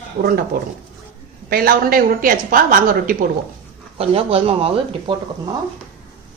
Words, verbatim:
உருண்டை போடணும். இப்போ எல்லா உருண்டையும் உருட்டியாச்சுப்பா, வாங்க ரொட்டி போடுவோம். கொஞ்சம் கோதுமை மாவு இப்படி போட்டுக்கணும்.